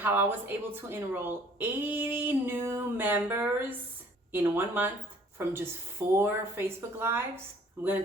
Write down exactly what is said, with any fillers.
how I was able to enroll eighty new members in one month from just four Facebook Lives. I'm gonna